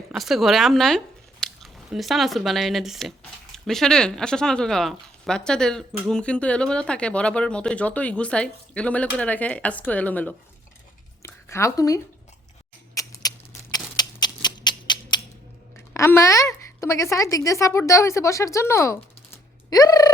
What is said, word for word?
আজকে ঘরে আম নাই, উনি চানাচুর বানাই এনে দিচ্ছে। মিশারে আসো চানাচুর খাওয়া। বাচ্চাদের রুম কিন্তু এলোমেলো থাকে বরাবরের মতোই, যতই গুছাই এলোমেলো করে রাখে, আজকেও এলোমেলো। খাও তুমি। আম্মা তোমাকে চারদিক দিয়ে সাপোর্ট দেওয়া হয়েছে বসার জন্য।